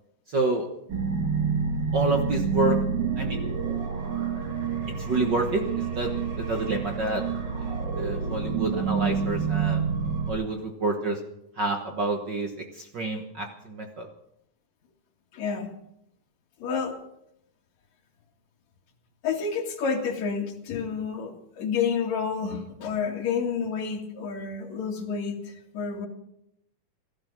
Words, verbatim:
So all of this work, I mean, it's really worth it. Is that the dilemma that the Hollywood analyzers and Hollywood reporters have about this extreme acting method? Yeah. Well, I think it's quite different to gain role or gain weight or lose weight for